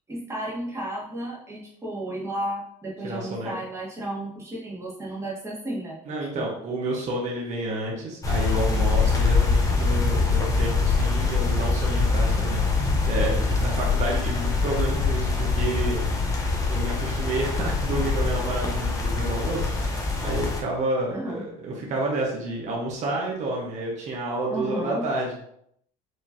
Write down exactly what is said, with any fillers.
estar em casa e, tipo, ir lá depois de Tirar almoçar, ir soneca. lá e tirar um cochilinho. Você não deve ser assim, né? Não, então, o meu sono ele vem antes, aí eu almoço e geralmente fico no, no tempo sim, eu não dá um soninho tarde também. É, na faculdade tive muito problema com isso, porque eu me acostumei a dormir com a minha namorada no almoço, aí eu ficava, Aham. eu ficava nessa de almoçar e dorme, aí eu tinha aula duas horas da Aham. tarde.